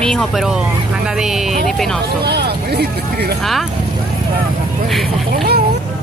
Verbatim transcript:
Mi hijo, pero anda de, de penoso. ¿Ah?